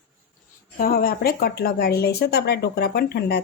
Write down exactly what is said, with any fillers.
તો હવે આપણે કટ લગાડી લઈશું તો આપણા ઢોકળા પણ ઠંડા